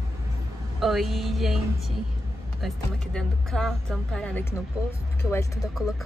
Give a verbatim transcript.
Oi, gente. Nós estamos aqui dentro do carro, estamos parados aqui no posto, porque o Wellington tá colocando